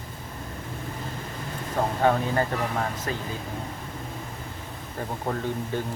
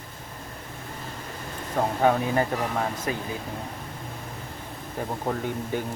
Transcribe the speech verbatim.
สองเท่านี้น่าจะประมาณสี่ลิตรนะแต่บางคนลืมดึง